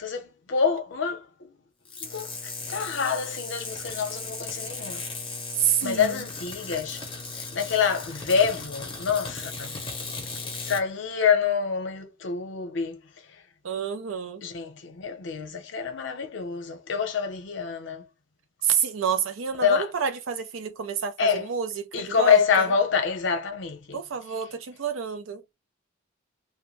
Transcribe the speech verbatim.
Então você pôr uma, uma carrada assim das músicas novas eu não vou conhecer nenhuma. Sim. Mas as antigas, daquela Vevo, nossa, saía no, no YouTube. Uhum. Gente, meu Deus, aquilo era maravilhoso. Eu gostava de Rihanna. Sim, nossa, Rihanna, ela... vamos parar de fazer filho e começar a fazer é, música? E começar volta. a voltar, exatamente. Por favor, tô te implorando.